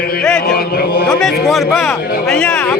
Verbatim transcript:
રમેશ ગોરભા અહીંયા